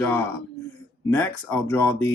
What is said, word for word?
job. Next, I'll draw the